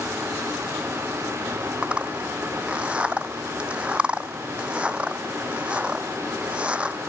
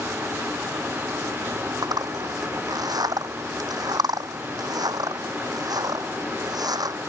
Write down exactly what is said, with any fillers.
(no speech)